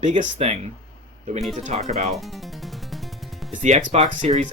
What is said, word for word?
biggest thing that we need to talk about is the Xbox Series